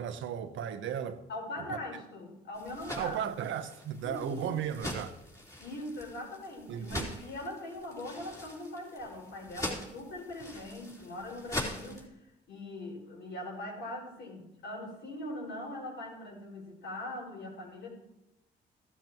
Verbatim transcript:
relação ao pai dela? Ao padrasto, ao meu namorado. Ao padrasto, o Romeno já. Isso, exatamente. Isso. E ela tem uma boa relação com o pai dela. O pai dela é super presente, mora no Brasil. E, e ela vai quase assim, ano sim, ano não, ela vai no Brasil visitá-lo e a família